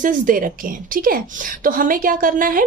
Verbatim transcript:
दे रखे हैं, ठीक है। तो हमें क्या करना है,